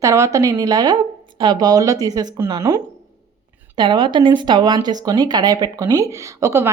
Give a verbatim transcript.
తర్వాత నేను ఇలాగా బౌల్లో తీసేసుకున్నాను. తర్వాత నేను స్టవ్ ఆన్ చేసుకొని కడాయి పెట్టుకొని ఒక